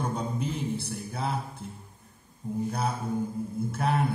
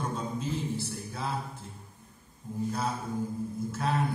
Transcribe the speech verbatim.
bambini, sei gatti, un, ga- un, un cane.